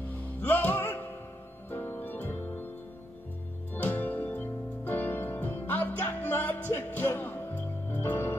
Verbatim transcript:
Lord, I've got my ticket.